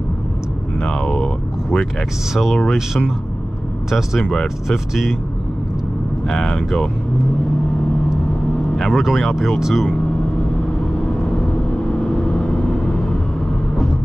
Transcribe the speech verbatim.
Now quick acceleration testing. We're at fifty and go. And we're going uphill too.